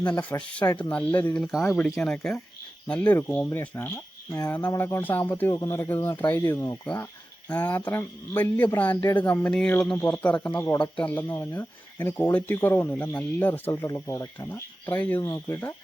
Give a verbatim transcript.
നല്ല ഫ്രഷായിട്ട് നല്ല രീതിയിൽ കായ പിടിക്കാനൊക്കെ നല്ലൊരു കോമ്പിനേഷനാണ്. നമ്മളെ കൊണ്ട് സാമ്പത്തികം നോക്കുന്നവരൊക്കെ ഇതൊന്ന് ട്രൈ ചെയ്ത് നോക്കുക. അത്രയും വലിയ ബ്രാൻഡഡ് കമ്പനികളൊന്നും പുറത്തിറക്കുന്ന പ്രോഡക്റ്റ് അല്ലെന്ന് പറഞ്ഞ് അതിന് ക്വാളിറ്റി കുറവൊന്നുമില്ല, നല്ല റിസൾട്ടുള്ള പ്രോഡക്റ്റാണ്. ട്രൈ ചെയ്ത് നോക്കിയിട്ട്